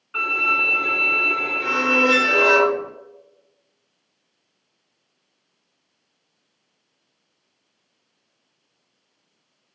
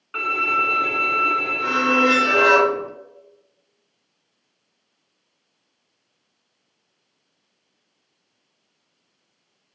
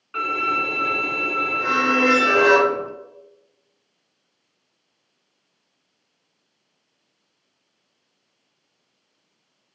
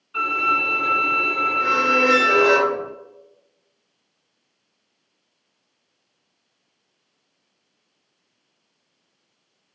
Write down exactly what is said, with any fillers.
(no speech)